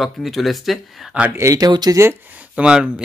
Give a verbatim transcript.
Stock কিন্তু চলে এসছে। আর এইটা হচ্ছে যে তোমার